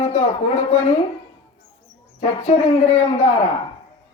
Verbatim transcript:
కూడుకొని చక్షురింద్రియం ద్వారా